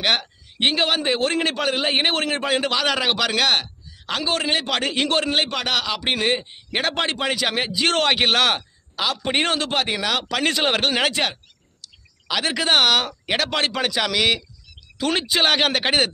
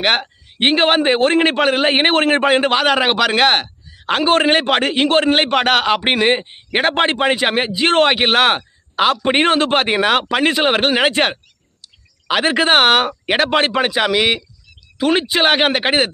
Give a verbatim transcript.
இங்க வந்து ஒருங்கிணைப்பாளர் இல்ல இணை ஒருங்கிணைப்பாளர் என்று வாதாடுறாங்க பாருங்க. அங்க ஒரு நிலைப்பாடு இங்க ஒரு நிலைப்பாடா அப்படின்னு எடப்பாடி பழனிசாமியை ஜீரோ ஆக்கிடலாம் அப்படின்னு வந்து பாத்தீங்கன்னா பன்னீர்செல்வம் அவர்கள் நினைச்சார். அதற்கு தான் எடப்பாடி பழனிசாமி துணிச்சலாக அந்த கடிதத்தை